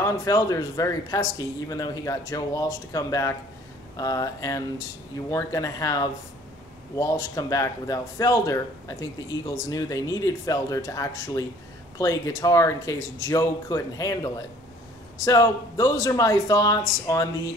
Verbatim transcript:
John Felder is very pesky, even though he got Joe Walsh to come back, uh, and you weren't going to have Walsh come back without Felder. I think the Eagles knew they needed Felder to actually play guitar in case Joe couldn't handle it. So those are my thoughts on the